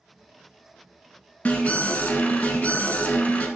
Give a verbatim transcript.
(no speech)